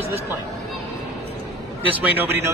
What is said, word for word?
This plane. This way nobody knows.